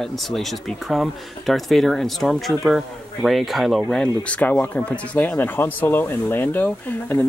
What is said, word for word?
and Salacious B. Crumb, Darth Vader and Stormtrooper, Rey, Kylo Ren, Luke Skywalker and Princess Leia, and then Han Solo and Lando, and then